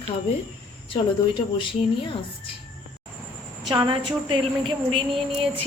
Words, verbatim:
খাবে। চলো দইটা বসিয়ে নিয়ে আসছি। চানাচুর তেল মেখে মুড়ি নিয়ে নিয়েছি।